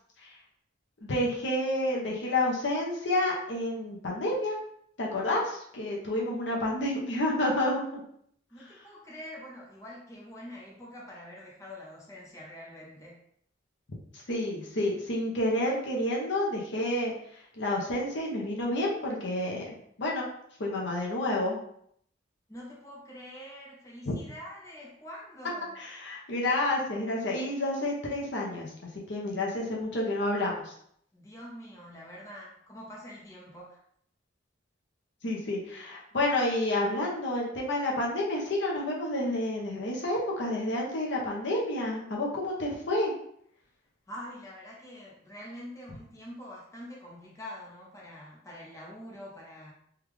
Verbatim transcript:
Dejé, dejé la docencia en pandemia, ¿te acordás? Que tuvimos una pandemia. No te puedo creer, bueno, igual qué buena época para haber dejado la docencia realmente. Sí, sí, sin querer, queriendo, dejé la docencia y me vino bien porque, bueno, fui mamá de nuevo. No te puedo creer. Felicidades. ¿Cuándo? Gracias, gracias. Y ya hace tres años, así que mira, hace hace mucho que no hablamos. Dios mío, la verdad, cómo pasa el tiempo. Sí, sí. Bueno, y hablando del tema de la pandemia, sí, no nos vemos desde, desde esa época, desde antes de la pandemia. ¿A vos cómo te fue? Ay, la verdad que realmente un tiempo bastante complicado, ¿no? Para, para el laburo, para